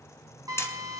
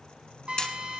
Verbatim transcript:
(no speech)